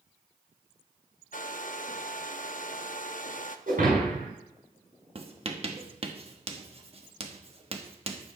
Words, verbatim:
(no speech)